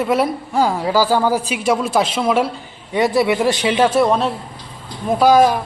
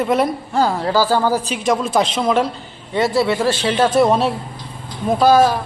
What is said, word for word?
পেলেন। হ্যাঁ, এটা আছে আমাদের সিক্স ডাব্লু চারশো মডেল। এর যে ভেতরে সেলটা আছে অনেক মোটা